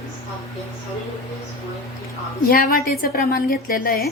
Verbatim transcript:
ह्या वाटीचं प्रमाण घेतलेलं आहे.